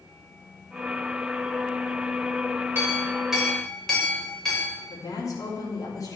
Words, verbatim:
The bands openly apostrophe